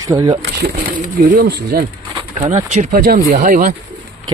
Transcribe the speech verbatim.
Ya, şey, görüyor musunuz yani kanat çırpacağım diye hayvan